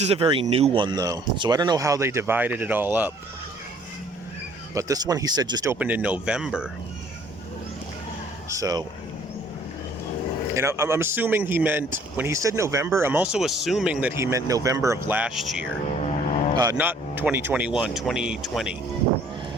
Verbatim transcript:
This is a very new one though, so I don't know how they divided it all up. But this one he said just opened in November. So, and I'm assuming he meant, when he said November, I'm also assuming that he meant November of last year. Uh, not twenty twenty-one, twenty twenty.